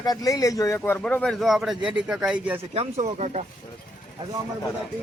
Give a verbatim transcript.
લઈ લેજો એકવાર, બરોબર. જો આપણે જેડી કાકા આવી ગયા છે. કેમ છો કાકા? આ જો અમારે બધા